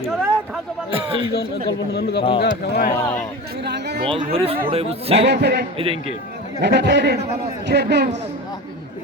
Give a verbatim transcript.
বল ধরে সরে বুঝছি এই যে